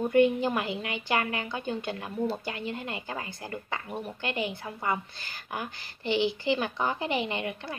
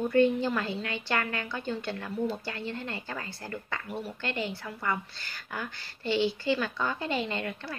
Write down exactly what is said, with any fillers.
riêng, nhưng mà hiện nay Trang đang có chương trình là mua một chai như thế này các bạn sẽ được tặng luôn một cái đèn xông phòng đó. Thì khi mà có cái đèn này rồi các bạn